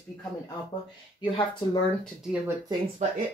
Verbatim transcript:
be coming up. You have to learn to deal with things, but it